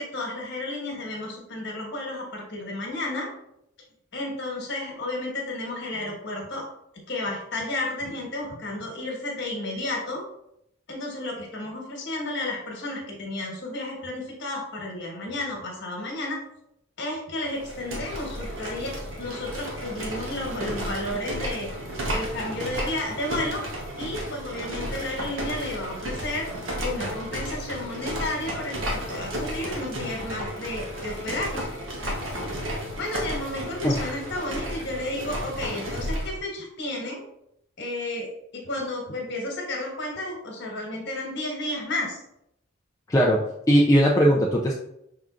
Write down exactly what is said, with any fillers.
todas las aerolíneas debemos suspender los vuelos a partir de mañana. Entonces, obviamente tenemos el aeropuerto que va a estallar de gente buscando irse de inmediato. Entonces, lo que estamos ofreciéndole a las personas que tenían sus viajes planificados para el día de mañana o pasado mañana es que les extendemos sus estadía. Nosotros cubrimos los, los valores de, del cambio de, via, de vuelo y pues obviamente la aerolínea le va a ofrecer una compensación monetaria para que pueda cubrir unos días más de, de hospedaje. Bueno, en el momento que suena esta bonita y yo le digo, ok, entonces ¿qué fechas tienen? Eh, y cuando empiezo a sacar las cuentas, o sea, realmente eran diez días más. Claro. Y, y una pregunta, ¿tú te,